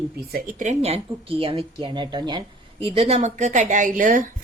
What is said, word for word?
Piece ഇത്രയും ഞാൻ cook ചെയ്യാൻ വെക്കുകയാണ് കേട്ടോ. ഞാൻ ഇത് നമുക്ക് കടായില്